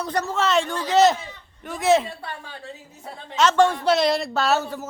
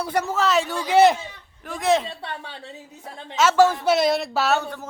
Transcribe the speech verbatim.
Ako sa mukha eh, lugi. Lugi. Ah, bounce pala yun, nag-bounce sa mukha.